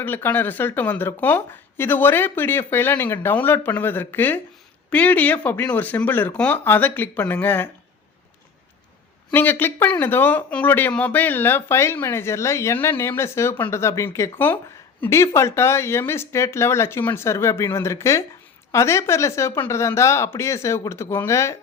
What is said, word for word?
களுக்கான ரிசல்ட்டும் வந்திருக்கும். இது ஒரே பிடிஎஃப் ஃபைலாக நீங்கள் டவுன்லோட் பண்ணுவதற்கு பிடிஎஃப் அப்படின்னு ஒரு சிம்பிள் இருக்கும், அதை கிளிக் பண்ணுங்கள். நீங்கள் கிளிக் பண்ணினதும் உங்களுடைய மொபைலில் ஃபைல் மேனேஜரில் என்ன நேமில் சேவ் பண்ணுறது அப்படின்னு கேட்கும். டிஃபால்ட்டாக ME state level achievement survey அப்படின்னு வந்திருக்கு. அதே பேரில் சேவ் பண்ணுறதா இருந்தால் அப்படியே சேவ் கொடுத்துக்கோங்க.